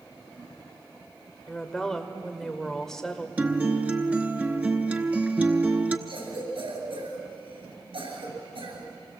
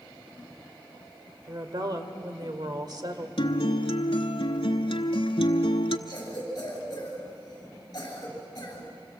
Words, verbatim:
Arabella when they were all settled.